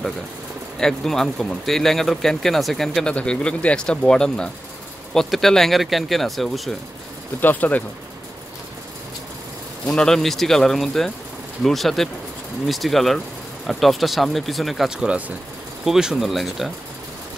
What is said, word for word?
টাকা, একদম আনকমন। তো এই লেহেঙ্গাটার ক্যান ক্যান আছে, ক্যান ক্যানটা দেখো, এগুলো কিন্তু এক্সট্রা বর্ডার না, প্রত্যেকটা লেহেঙ্গার ক্যান ক্যান আছে অবশ্যই। তো টপসটা দেখো, অন্যটার মিষ্টি কালারের মধ্যে ব্লুর সাথে মিষ্টি কালার, আর টপসটার সামনে পিছনে কাজ করা আছে, খুবই সুন্দর লেহেঙ্গাটা।